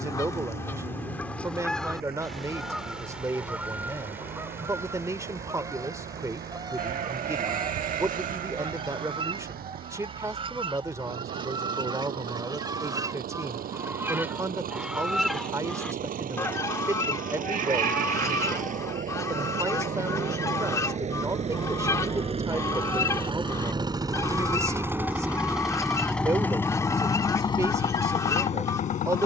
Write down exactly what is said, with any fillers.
is a noble ambition, for mankind are not made to be the slaves of one man. But with a nation populous, great, witty, and giddy, what would be the end of that revolution? She had passed from her mother's arms to those of Lord Albemarle at the age of thirteen, when her conduct was always of the highest respectability, fit in every way to succeed. In the highest families in France they did not think that she needed the title of Lady Albemarle to be received with dignity. No lady was of too base to subdue her, although